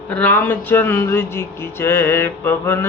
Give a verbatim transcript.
रामचंद्र जी की जय। पवन